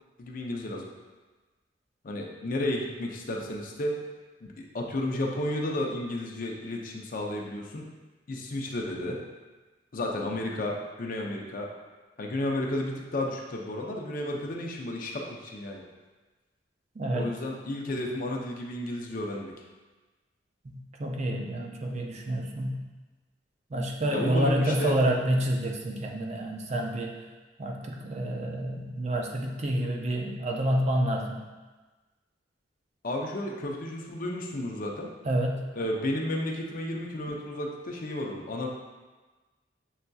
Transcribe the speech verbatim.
gibi İngilizce lazım. Hani nereye gitmek isterseniz de atıyorum Japonya'da da İngilizce iletişim sağlayabiliyorsun. İsviçre'de de. Zaten Amerika, Güney Amerika. Hani Güney Amerika'da bir tık daha düşük tabii bu aralar. Güney Amerika'da ne işin var? İş yapmak için yani. O Evet. yüzden ilk hedefim ana dil gibi İngilizce öğrenmek. Çok iyi. Yani çok iyi düşünüyorsun. Başka Ya yol umarım haritası işte olarak ne çizeceksin kendine yani? Sen bir artık eee, üniversite bittiği gibi bir adım atman lazım. abi şöyle köfteci Yusuf'u duymuşsundur zaten. Evet. Ee, benim memleketime yirmi kilometre uzaklıkta şeyi var onun. Ana